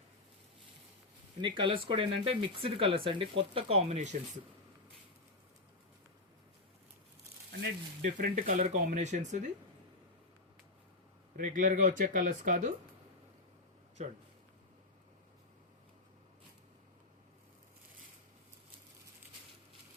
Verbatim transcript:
అన్ని కలర్స్ కూడా ఏంటంటే మిక్స్డ్ కలర్స్ అండి, కొత్త కాంబినేషన్స్ అన్ని డిఫరెంట్ కలర్ కాంబినేషన్స్. ఇది రెగ్యులర్ గా వచ్చే కలర్స్ కాదు. చూడండి